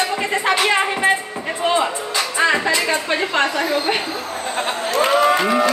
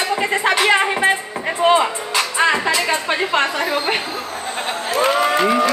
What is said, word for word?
Porque você sabia a rima é boa. Ah, tá ligado, pode ir fácil a rima.